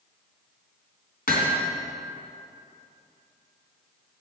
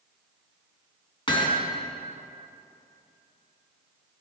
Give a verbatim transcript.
(no speech)